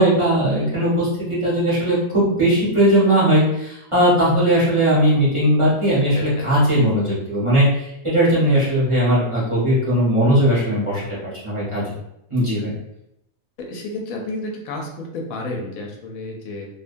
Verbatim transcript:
হয় বা এখানে উপস্থিতিটা যদি আসলে খুব বেশি প্রয়োজন না হয়, আ তাহলে আসলে আমি মিটিং বাদ দিয়ে আমি আসলে কাজে মনোযোগ দিব। মানে এটার জন্যই আসলে ভাই আমার আ গভীর কোনো মনোযোগ আসলে আমি বসাতে পারছি না ভাই কাজে। জি ভাই। এ সেক্ষেত্রে আপনি কিন্তু একটা কাজ করতে পারেন যে আসলে যে